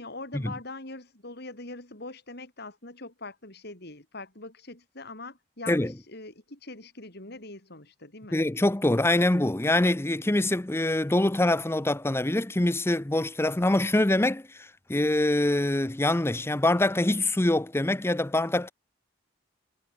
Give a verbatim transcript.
Ya, Hı orada hı. bardağın yarısı dolu ya da yarısı boş demek de aslında çok farklı bir şey değil. Farklı bakış açısı ama Evet. yanlış, eee, iki çelişkili cümle değil sonuçta, değil mi? E, Çok doğru. Aynen bu. Yani e, kimisi e, dolu tarafına odaklanabilir, kimisi boş tarafına. Ama şunu demek e, yanlış. Yani bardakta hiç su yok demek ya da bardakta